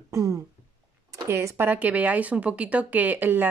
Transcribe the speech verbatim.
es para que veáis un poquito que la